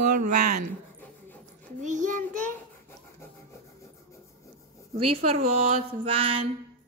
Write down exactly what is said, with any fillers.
for van. V ante? V for what? Van.